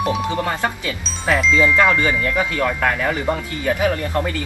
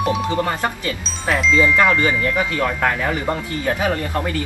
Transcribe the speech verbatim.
ผมคือประมาณสักเจ็ด แปดเดือนเก้าเดือนอย่างเงี้ยก็ทยอยตายแล้วหรือบางทีอ่ะถ้าเราเลี้ยงเขาไม่ดี